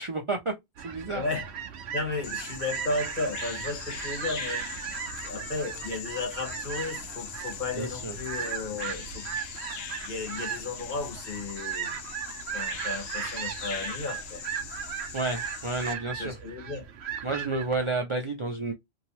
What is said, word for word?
Tu vois? C'est bizarre. Ouais. Non mais je suis d'accord avec toi, enfin, je vois ce que tu veux dire, mais après il y a des attrapes touristes, faut, faut pas aller Bien non sûr. plus. Euh, faut... il, y a, il y a des endroits où c'est. Enfin, t'as l'impression d'être à New York, quoi. Ouais, ouais, non, bien sûr. Moi, je me vois aller à Bali dans une